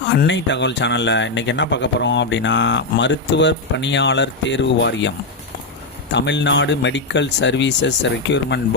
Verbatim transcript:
அன்னை தகவல் சேனலில் இன்றைக்கி என்ன பார்க்க போகிறோம் அப்படின்னா, மருத்துவ பணியாளர் தேர்வு வாரியம் தமிழ்நாடு மெடிக்கல் சர்வீசஸ் ரெக்யூர்மெண்ட்